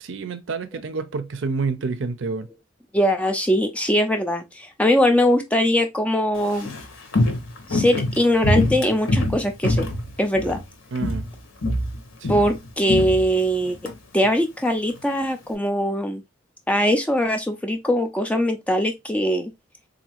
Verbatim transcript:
sí, mentales que tengo es porque soy muy inteligente, weón. Ya, sí, sí es verdad. A mí igual me gustaría como ser ignorante en muchas cosas que sé, es verdad. Mm, sí. Porque te abre caleta como a eso, a sufrir como cosas mentales que,